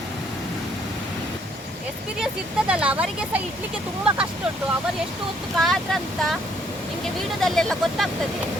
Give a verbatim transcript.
Experience ಇರ್ತದಲ್ಲ ಅವರಿಗೆ ಸಹ ಇಡ್ಲಿಕ್ಕೆ ತುಂಬ ಕಷ್ಟ ಉಂಟು. ಅವರು ಎಷ್ಟು ಹೊತ್ತು ಕಾದ್ರಂತ ನಿಮಗೆ ವಿಡಿಯೋದಲ್ಲೆಲ್ಲ ಗೊತ್ತಾಗ್ತದೆ.